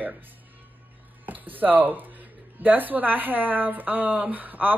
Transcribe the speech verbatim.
So that's what I have um, off